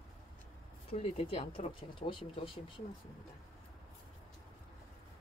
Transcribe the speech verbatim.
분리되지 않도록 제가 조심조심 심었습니다.